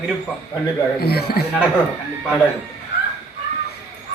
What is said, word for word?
விருப்பம் கண்டிப்பாக கண்டிப்பாக நடக்கும். கண்டிப்பாக